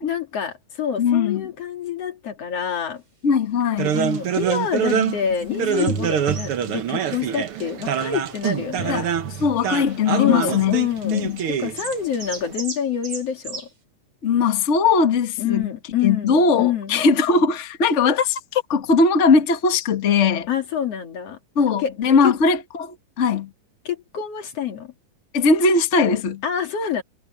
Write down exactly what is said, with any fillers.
なんか、そう、そういううん。感じだったから、はいはい。タラダン、もうタラダン、タ今だっラダン、てタラダン、タラダン、タラダン、何やっどうしたってけタラダン、若いってなるよね。タラダン、そう、若タン、いってなりまアドマすね。ステイ、テンユうん。てかケース。さんじゅうなんか全然余裕でしょ？まあそうですうん、けうん、うど、ん。けど、なんか私結構子供がめっちゃ欲しくて、あ、そうなんだ。け、そう。で、まあけ、それこ、はい。結婚はしたいの？え、全然したいです。あ、そうなんだ。